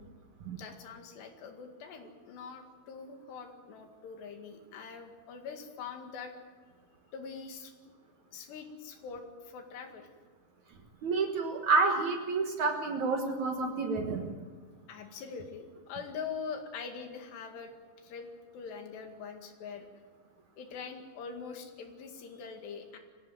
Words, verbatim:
That sounds like a good time. Not too hot, not too rainy. I've always found that to be s- sweet spot for travel. Me too. I hate being stuck indoors because of the weather. Absolutely. Although I did have a trip to London once where it rained almost every single day.